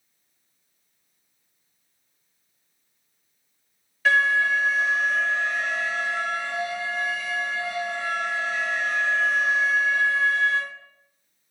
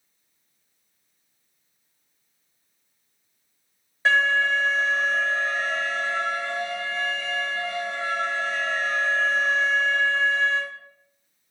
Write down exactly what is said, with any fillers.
(no speech)